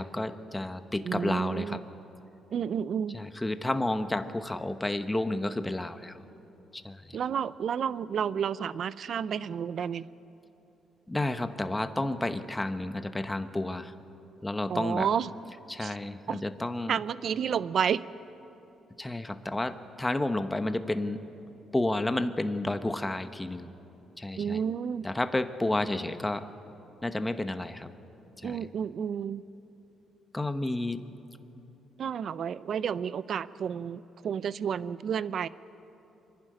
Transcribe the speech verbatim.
ก็จะติดกับลาวเลยครับ อือ ใชๆ ่ ๆ คือถ้ามองจากภูเขาไปอีกลูกหนึ่ง ก็คือเป็นลาวแล้ว ใช่ แล้วเรา แล้วเรา เรา เราสามารถข้ามไปทางนู้นได้ไหม? ได้ครับ แต่ว่าต้องไปอีกทางหนึ่ง อาจจะไปทางปัว แล้วเราอ๋อ ต้องแบบ ใช่ อาจจะต้อง ทางเมื่อกี้ที่หลงไป ใช่ครับ แต่ว่าทางที่ผมหลงไปมันจะเป็นปัว แล้วมันเป็นดอยภูคาอีกทีหนึ่ง ใอืช่ ๆ แต่ม ถ้าไปปัวเฉย ๆ ก็น่าจะไม่เป็นอะไรครับ ใชอื่ อ ๆ ๆ ก็มี ใช่ค่ะ ไว้ ไว้เดี๋ยวมีโอกาสคง คงจะชวนเพื่อนไป